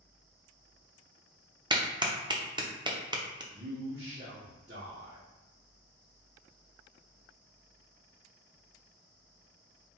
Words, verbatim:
You shall die.